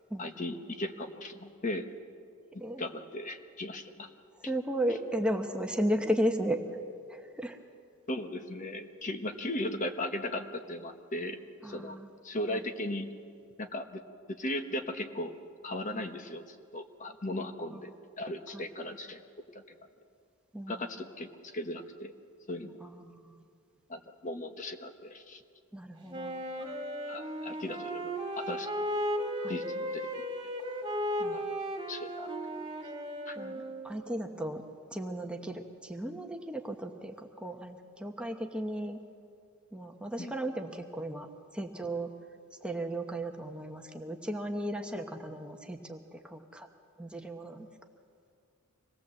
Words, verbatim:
アイティー いけるかもと思って頑張ってきました。すごい。え、でもすごい戦略的ですね。そうですね。給、まあ、給料とかやっぱ上げたかったっていうのもあって、その将来的になんか物流ってやっぱ結構変わらないんですよ。ずっと物運んである地点から地点に行くだけなんで、付加価値とか結構つけづらくて、そういうのもなんか悶々としてたんで。なるほど。アイティー だといろいろ新しく技術も出てくるので、面白いな。アイティー だと自分のできる自分のできることっていうか、こうあれ業界的に、まあ、私から見ても結構今成長してる業界だとは思いますけど、内側にいらっしゃる方でも成長ってこう感じるものなんですか？